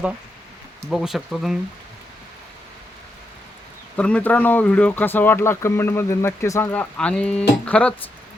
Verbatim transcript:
बघू शकता तुम्ही. तर मित्रांनो व्हिडिओ कसा वाटला कमेंटमध्ये नक्की सांगा. आणि खरंच